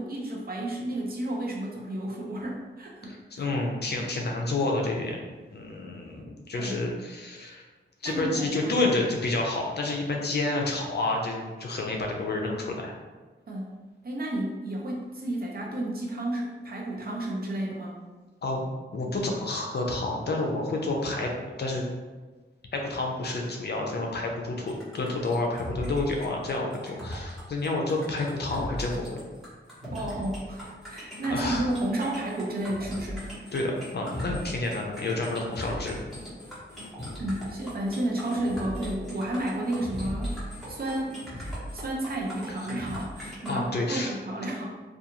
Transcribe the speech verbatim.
一直怀疑是那个鸡肉为什么总是有腐味儿。嗯，挺挺难做的这边，嗯，就是这边鸡就炖着就比较好，但是一般煎啊、炒啊，就就很容易把这个味儿弄出来。嗯，哎，那你也会自己在家炖鸡汤是排骨汤什么之类的吗？啊，我不怎么喝汤，但是我会做排骨，但是排骨汤不是主要，什么排骨炖土炖土豆啊、排骨炖豆角啊，这样我会做。那你要我做排骨汤，我还真不会。哦，那像那个红烧排骨之类的，是不是？对的，啊，那个挺简单的，也有专门的红烧汁。嗯，现反正现在超市里头，对，我还买过那个什么酸酸菜鱼调料，然啊，后对，排骨调料。